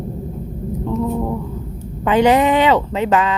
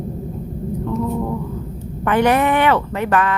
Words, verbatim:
โอ้ไปแล้วบ๊ายบาย